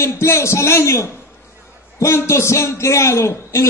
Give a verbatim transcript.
empleos al año. ¿Cuántos se han creado en los